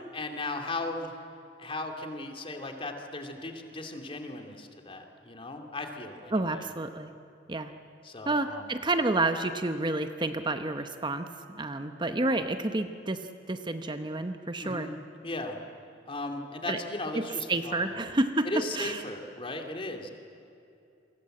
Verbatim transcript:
And now how how can we say like that's there's a dig- disingenuousness to that, you know? I feel Oh, anyway. absolutely. Yeah. So, Uh, um, it kind of allows you to really think about your response, um, but you're right, it could be dis disingenuine for sure, mhm, yeah. Um, and but that's, it you know, that's it's just, safer. um, it is safer, right? It is.